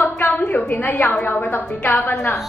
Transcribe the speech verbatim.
今條片咧又有個特別嘉賓啦，